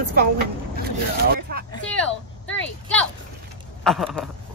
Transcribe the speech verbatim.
It's falling. Yeah. Two, three, go!